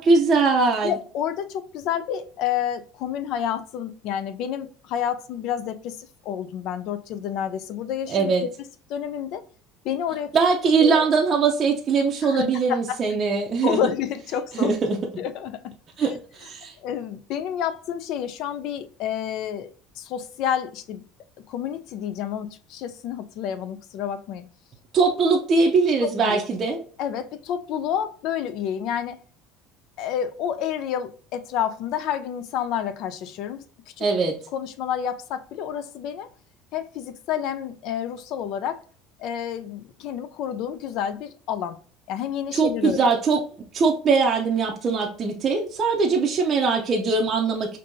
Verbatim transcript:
Güzel. O orada çok güzel bir, eee, komün hayatı yani benim hayatım biraz depresif oldum ben dört yıldır neredeyse burada yaşıyorum. Evet. Depresif dönemimde beni oraya çok Belki İrlanda'nın havası etkilemiş olabilir mi seni? Olabilir, çok soğuk çünkü. Eee, benim yaptığım şey şu an bir, eee, sosyal, işte, community diyeceğim ama Türkçesini hatırlayamadım kusura bakmayın. Topluluk diyebiliriz Topluluk. belki de. Evet, bir topluluğa böyle üyeyim. Yani, eee, o area etrafında her gün insanlarla karşılaşıyorum. Küçük Evet. konuşmalar yapsak bile orası benim hem fiziksel hem, eee, ruhsal olarak, eee, kendimi koruduğum güzel bir alan. Yani hem yeni Çok şeyler güzel, öğreniyorum çok çok beğendim yaptığın aktiviteyi. Sadece bir şey merak ediyorum anlamak